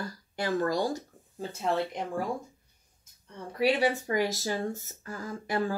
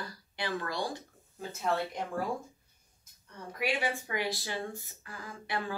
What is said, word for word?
emerald, metallic emerald. Um, Creative Inspirations um, emerald.